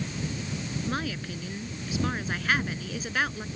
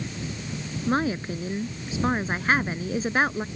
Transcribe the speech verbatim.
My opinion, as far as I have any, is about like